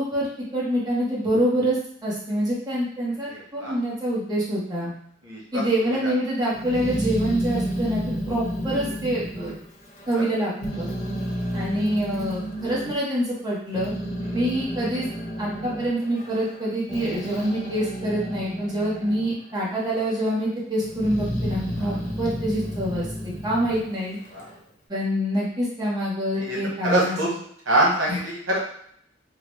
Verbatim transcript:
बरोबर तिखट-मिठाने ते बरोबरच असते. म्हणजे त्यां त्यांचा अरे तो वाह! म्हणण्याचा उद्देश होता, की विश्वास देवाला ठेवायला. नैवेद्य दाखवलेलं जेवण जे असतं ना, ते प्रॉपरच ते अ, चवीला खरंच. लागतं. आणि अ, खरंच मला त्यांचं पटलं. हं. मी कधीच आत्तापर्यंत मी परत कधी ती जेवण मी टेस्ट करत नाही. पण जेव्हा मी ताटात आल्यावर जेव्हा मी ते टेस्ट करून बघते ना, हां. प्रॉपर त्याची चव असते. का माहीत नाही. वाह! पण नक्कीच त्यामागं नाही, हे ते तर कारण खरंच खूप असतं. छान सांगितलं, की खरंच